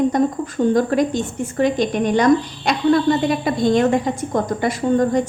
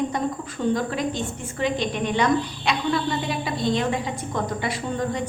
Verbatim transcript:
কিন্তু আমি খুব সুন্দর করে পিস পিস করে কেটে নিলাম। এখন আপনাদের একটা ভেঙেও দেখাচ্ছি কতটা সুন্দর হয়েছে।